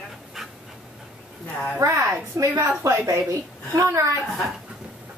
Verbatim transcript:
No. Rags, move out of the way, baby. Come on, Rags.